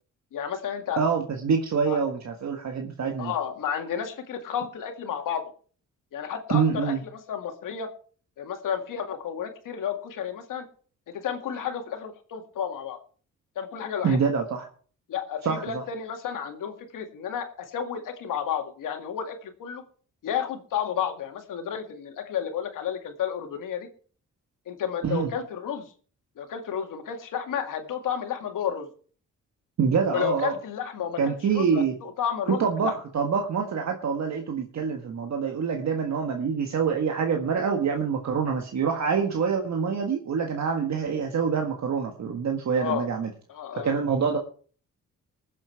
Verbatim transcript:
يعني مثلا انت، اه تسبيك شويه ومش عارف ايه والحاجات بتاعتنا دي. اه ما عندناش فكره خلط الاكل مع بعضه. يعني حتى اكتر اكل امم مثلا مصريه مثلا فيها مكونات كتير، اللي هو الكشري مثلا، انت بتعمل كل حاجه وفي الاخر بتحطهم في الطبق مع بعض، تعمل كل حاجه لوحدها. جدع، صح. لا، في صح بلاد صح. تانية مثلا عندهم فكره ان انا اسوي الاكل مع بعضه، يعني هو الاكل كله ياخد طعم بعضه. يعني مثلا لدرجه ان الاكله اللي بقول لك عليها اللي كلتها الاردنيه دي، انت ما لو امم اكلت الرز، لو اكلت الرز وما اكلتش لحمه هتدوق طعم اللحمه جوه الرز، جدع، ولو اه اكلت اه. اللحمه وما كان في اكلتش رز هتدوق طعم في الرز في طباخ اللحمه. طباخ مصري حتى، والله لقيته بيتكلم في الموضوع ده، يقول لك دايما ان هو ما بيجي يسوي اي حاجه بمرقه وبيعمل مكرونه، بس يروح عاين شويه من الميه دي يقول لك انا هعمل بيها ايه، هسوي بيها المكرونه في قدام شويه لما اجي اه اعملها. اه فكان اه. الموضوع ده